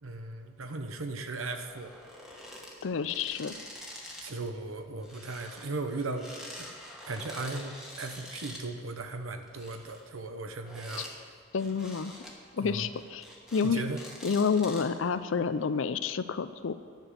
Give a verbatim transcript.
嗯，然后你说你是 F，对，是。其实我我我不太，因为我遇到感觉 I N F P 读博的还蛮多的，就我我身边啊，真的吗？为什么？嗯，因为你觉得？因为我们 F 人都没事可做。